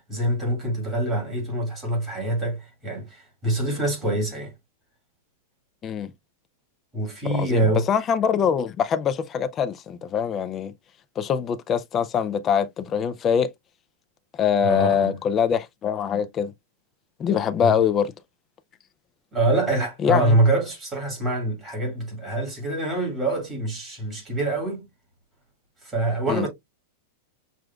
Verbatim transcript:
زي ما انت ممكن تتغلب عن اي تروما تحصل لك في حياتك يعني. بيستضيف ناس كويسه يعني. امم وفي عظيم. بس انا احيانا برضه بحب اشوف حاجات هلس، انت فاهم يعني. بشوف بودكاست مثلا بتاعت ابراهيم فايق، آه اه كلها ضحك، فاهم، حاجات كده، دي بحبها اه قوي برضه اه لا الح- اه انا يعني. ما جربتش بصراحه اسمع إن الحاجات بتبقى هلس كده، لان انا بيبقى وقتي مش مش كبير قوي. ف وانا امم